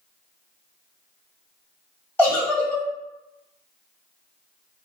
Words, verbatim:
(no speech)